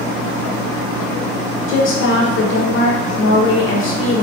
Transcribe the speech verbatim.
Just south of Denmark, Norway, and Sweden.